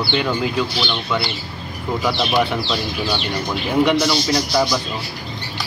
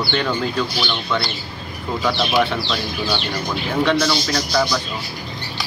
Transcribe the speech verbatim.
Pero medyo kulang pa rin. So tatabasan pa rin ito natin ng konti. Ang ganda ng pinagtabas, oh.